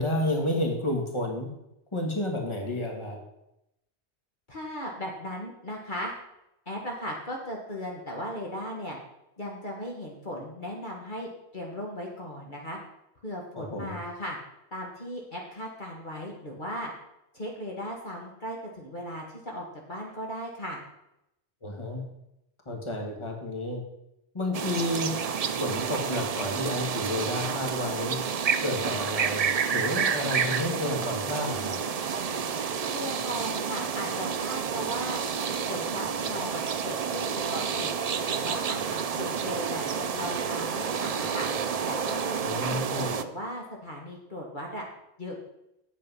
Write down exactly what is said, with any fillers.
ถ้ายังไม่เห็นกลุ่มฝนควรเชื่อแบบไหนดีอะครับถ้าแบบนั้นนะคะแอปอะค่ะก็จะเตือนแต่ว่าเรดาร์เนี่ยยังจะไม่เห็นฝนแนะนำให้เตรียมร่มไว้ก่อนนะคะเผื่อฝนมาครับผมค่ะตามที่แอปคาดการไว้หรือว่าเช็คเรดาร์ซ้ำใกล้จะถึงเวลาที่จะออกจากบ้านก็ได้ค่ะ อะฮะเข้าใจเลยครับตรงนี้บางทีฝนตกหนักกว่าที่แอปหรือเรดาร์คาดไว้เกิดจากอะไรหรืออะไรทำให้เกินความคาดอะครับพยากรณ์ค่ะอาจจะคาดคะว่าฝนฟ้าขนองเกิดขึ้นในตอนดึกหรือว่าอาจจะเกิดเร็วแบบตอนเช้าไม่ทันนะคะแต่ถ้ามีอืเรดาร์โชว์หรือมว่าสถานีตรวจวัดอะเยอะ